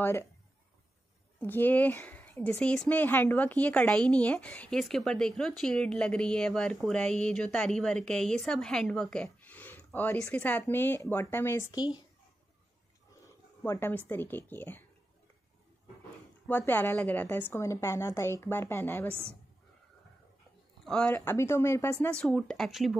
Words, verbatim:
और ये जैसे इसमें हैंडवर्क, ये कढ़ाई नहीं है, ये इसके ऊपर देख रहे हो चीड़ लग रही है, वर्क हो रहा है, ये जो तारी वर्क है ये सब हैंडवर्क है। और इसके साथ में बॉटम है, इसकी बॉटम इस तरीके की है, बहुत प्यारा लग रहा था, इसको मैंने पहना था, एक बार पहना है बस। और अभी तो मेरे पास ना सूट एक्चुअली